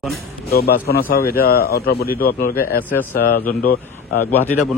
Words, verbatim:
তো বাছখন চাওক এতিয়া আউটাৰ বডিটো আপোনালোকে এছ এছ যোনটো গুৱাহাটীতে